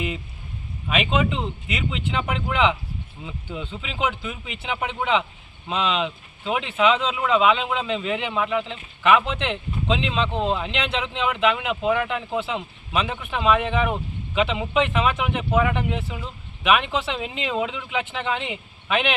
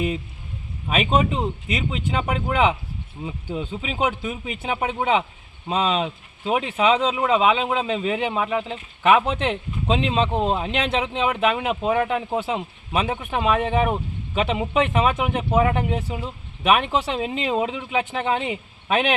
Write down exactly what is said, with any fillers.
High court తీర్పు ఇచ్చినప్పటికి కూడా, supreme court తీర్పు ఇచ్చినప్పటికి కూడా మా తోటి సహోదరులు కూడా వాళ్ళని కూడా మేము వేరే మాట్లాడతలేం. కాకపోతే కొన్ని మాకు అన్యాయం జరుగుతుంది కాబట్టి దాని మీద పోరాటానికి కోసం మందకృష్ణ మాదిగ గారు గత ముప్పై సంవత్సరాల నుంచి పోరాటం చేస్తుండు. దానికోసం ఎన్ని ఒడిదుడుకులు వచ్చినా కానీ ఆయన